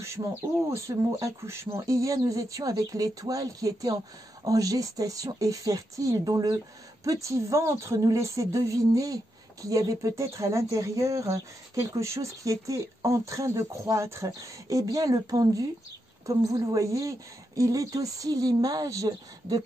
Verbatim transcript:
accouchement. Oh, ce mot accouchement. Hier, nous étions avec l'étoile qui était en, en gestation et fertile, dont le petit ventre nous laissait deviner qu'il y avait peut-être à l'intérieur quelque chose qui était en train de croître. Eh bien, le pendu, comme vous le voyez, il est aussi l'image de